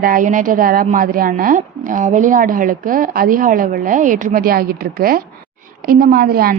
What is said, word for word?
United Arab மாதிரியான வெளிநாடுகளுக்கு அதிக அளவில் ஏற்றுமதி ஆகிட்டு இருக்கு. இந்த மாதிரியான